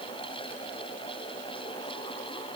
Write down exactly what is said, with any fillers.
(no speech)